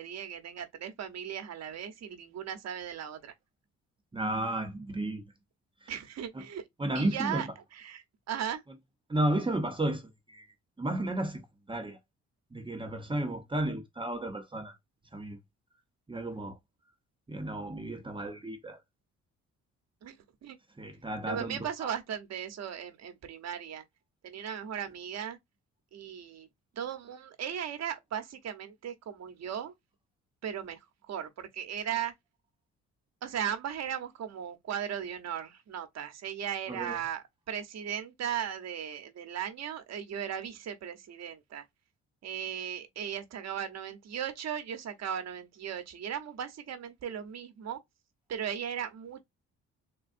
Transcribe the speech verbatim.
que tenga tres familias a la vez y ninguna sabe de la otra. No, es increíble. Bueno, a mí ya... sí me pasó. Ajá. No, a mí se me pasó eso, de que nomás que era secundaria, de que la persona que me gustaba le gustaba a otra persona, mis amigos. Y era como, no, mi vida está maldita. Sí, está, está no, a mí me pasó bastante eso en, en primaria. Tenía una mejor amiga y todo el mundo, ella era básicamente como yo, pero mejor, porque era, o sea, ambas éramos como cuadro de honor, notas. Ella era okay. presidenta de, del año, yo era vicepresidenta. Eh, ella sacaba noventa y ocho, yo sacaba noventa y ocho, y éramos básicamente lo mismo, pero ella era muy